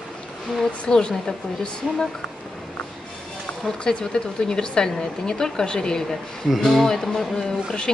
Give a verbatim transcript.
Вот сложный такой рисунок. Вот, кстати, вот это вот универсальное. Это не только ожерелье, угу. но это украшение